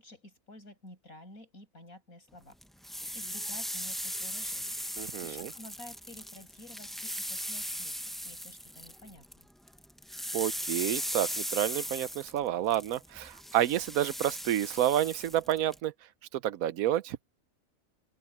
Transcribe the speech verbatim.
лучше использовать нейтральные и понятные слова. Избегать неловких выражений. Еще помогает перефразировать и уточнять смысл, если что-то непонятно. Окей, так, нейтральные понятные слова, ладно. А если даже простые слова не всегда понятны, что тогда делать?